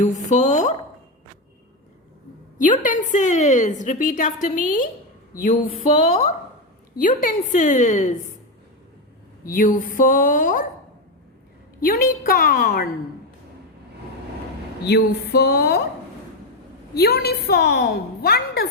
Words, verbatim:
U for utensils. Repeat after me. U for utensils. U for unicorn. U for uniform. Wonderful.